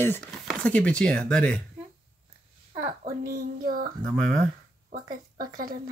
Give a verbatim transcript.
Sakit peci ya? Tak ada? Ah, o niño. Nama apa? Wakar, wakaron.